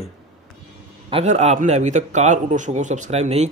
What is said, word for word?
अगर आपने अभी तक कार ऑटो शो को सब्सक्राइब नहीं